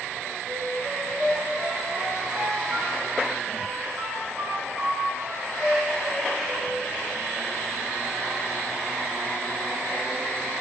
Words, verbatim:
(no speech)